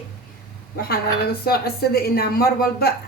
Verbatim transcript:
waxaana laga soo codsaday inaan mar walba